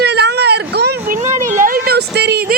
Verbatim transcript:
தாங்க இருக்கும். பின்னாடி லைட் ஹவுஸ் தெரியுது.